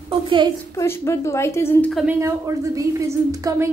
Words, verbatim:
Okay, it's pushed, but the light isn't coming out or the beep isn't coming